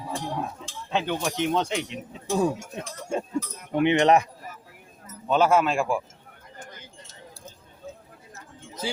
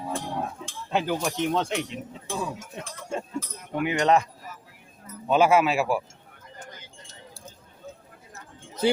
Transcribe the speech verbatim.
ให้ดูกว่าชีมอไซค์กินผมมีเวลาขอราคาไหมครับพ่อ